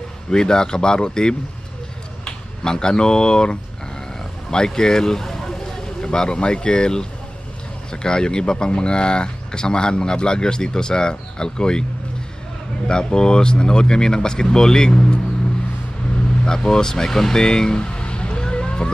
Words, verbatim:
with the Kabaro team, Mangkanor, uh, Michael, Kabaro Michael, saka yung iba pang mga kasamahan, mga vloggers dito sa Alcoy. Tapos nanood kami ng basketball league. Tapos may konting